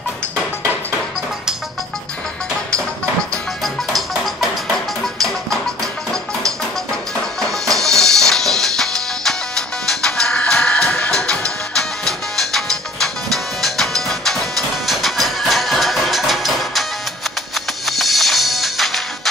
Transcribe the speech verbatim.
(no speech)